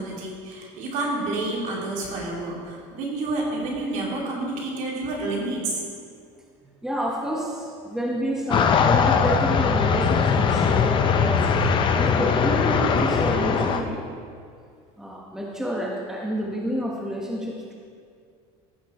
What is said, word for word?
responsibility. You can't blame others forever. When you when you never communicated your limits. Yeah, of course, when we start, when we get into relationships, we get into be so emotionally uh, mature at, in the beginning of relationships